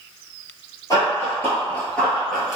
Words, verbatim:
(no speech)